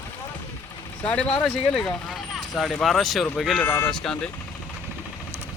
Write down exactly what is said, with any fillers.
साडेबाराशे गेले का? साडेबाराशे रुपये गेले दादाचे कांदे.